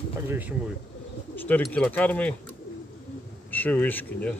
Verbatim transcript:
Także jak się mówi, cztery kila karmy, trzy łyżki, nie?